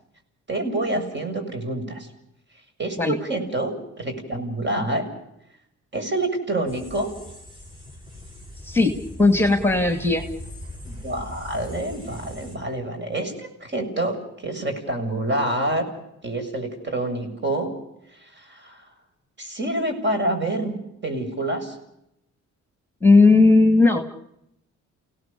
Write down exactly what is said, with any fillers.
Te voy haciendo preguntas. Este Vale. objeto rectangular es electrónico. Sí, funciona con energía. Vale, vale, vale, vale. Este objeto que es rectangular y es electrónico, ¿sirve para ver películas? Mm, no.